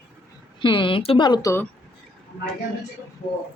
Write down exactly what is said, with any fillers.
হুম, তো ভালো তো।